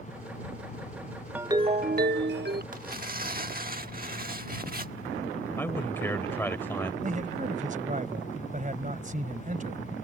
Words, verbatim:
I wouldn't care to try to climb. They had heard of his arrival, but had not seen him enter.